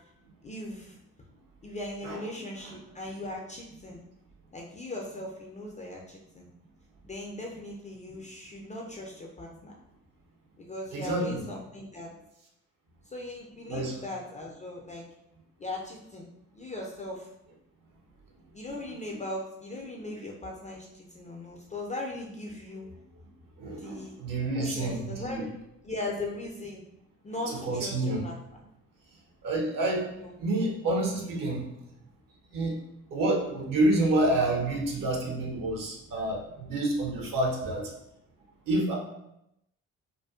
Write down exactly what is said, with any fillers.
if if you're in a relationship and you are cheating, like you yourself, you knows that you're cheating, then definitely you should not trust your partner because you are doing Exactly. something that, so you believe That's that as well, like you are cheating. You yourself, you don't really know about, you don't really know if your partner is cheating or not. Does that really give you the the reason, does that the yeah, the reason not to to trust your continue. partner? I, I, No. me, honestly speaking, it, what the reason why I agreed to that statement was uh, based on the fact that if